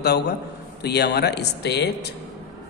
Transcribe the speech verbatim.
होगा, तो ये हमारा स्टेट